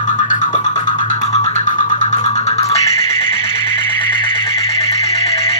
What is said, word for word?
(no speech)